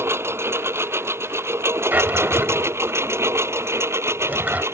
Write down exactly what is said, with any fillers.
(no speech)